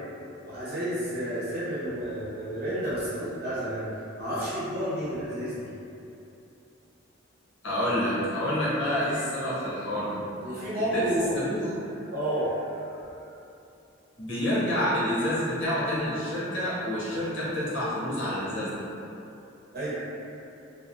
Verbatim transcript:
وازايز آه، سيفن آه، ميريندا، بس الراجل بتاع زمان. معرفش بيجيبوها منين الازايز دي. اقول لك اقول لك بقى ايه السبب في الحوار ده. وفي برضه. ازاز الصاروخ اه. بيرجع الازاز بتاعه تاني للشركه، والشركه بتدفع فلوس على الازاز ده. ايوه.